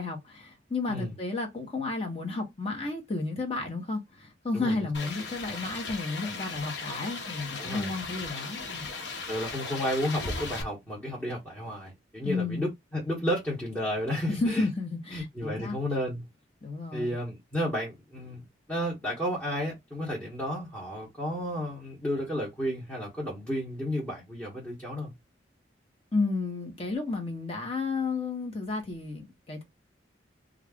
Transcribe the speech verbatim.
học. Nhưng mà thực Ừm. tế là cũng không ai là muốn học mãi từ những thất bại, đúng không? Không Đúng ai rồi. là muốn bị thất bại mãi xong rồi mới nhận ra phải học lại ấy, thì mình cũng Đúng không rồi. mong cái điều đó. Ừm. Thường là không không ai muốn học một cái bài học mà cứ học đi học lại hoài, kiểu như là, bị Ừm. núp h núp lớp trong trường đời vậy đó. Như Chính vậy thì xác. không có nên. Đúng Thì, rồi. ờm, nếu mà bạn, ừm, nó đã có ai á trong cái thời điểm đó họ có, ơ, đưa ra cái lời khuyên hay là có động viên giống như bạn bây giờ với đứa cháu đó hông? Ừm, cái lúc mà mình đã thực ra thì cái